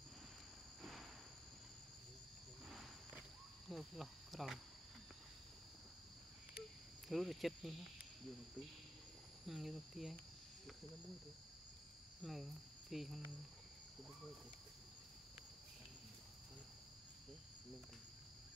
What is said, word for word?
lọc còn thứ là chất như như một tí như một tí anh này thì không